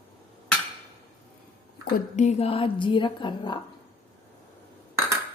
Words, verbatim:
కొద్దిగా జీలకర్ర,